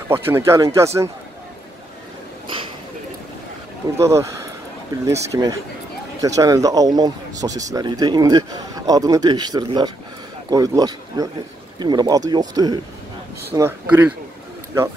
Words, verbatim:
Bakını gəlin gəzin. Burada da bildiyiniz kimi keçən ildə Alman sosisləri idi. İndi adını dəyişdirdilər, qoydular. Bilmirəm, adı yoxdur. Üstünə grill, ya